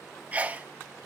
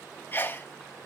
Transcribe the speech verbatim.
(no speech)